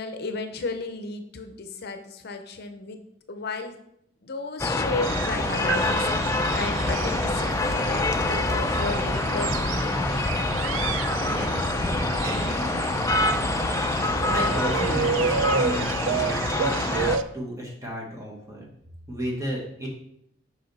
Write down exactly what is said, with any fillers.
will eventually lead to dissatisfaction with while those shared priorities and intimacy for Exactly. So, what's to start off uh, with uh, it